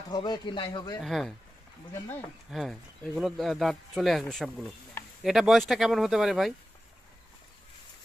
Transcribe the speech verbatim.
হবে কি নাই হবে। হ্যাঁ বুঝেন নাই? হ্যাঁ এগুলো দাঁত চলে আসবে সবগুলো। এটা বয়সটা কেমন হতে পারে ভাই?